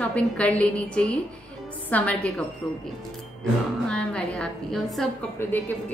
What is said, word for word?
Shopping कर लेनी चाहिए समर के कपड़ों की। आई एम वेरी हैप्पी और सब कपड़े देख के